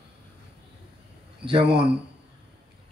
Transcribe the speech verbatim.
যেমন